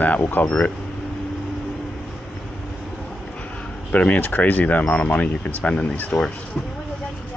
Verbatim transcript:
That will cover it. But I mean, it's crazy the amount of money you can spend in these stores.